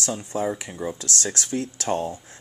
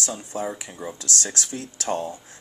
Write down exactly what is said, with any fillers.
Sunflower can grow up to six feet tall